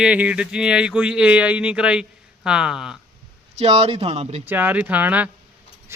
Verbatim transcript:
ਇਹ ਹੀਟ ਚ ਨਹੀਂ ਆਈ, ਕੋਈ ਏ ਆਈ ਨਹੀਂ ਕਰਾਈ। ਹਾਂ ਚਾਰ ਹੀ ਥਾਣਾ ਵੀਰੇ, ਚਾਰ ਹੀ ਥਾਣਾ।